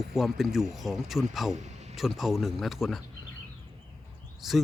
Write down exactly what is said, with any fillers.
ความเป็นอยู่ของชนเผ่าชนเผ่าหนึ่งนะทุกคนนะซึ่ง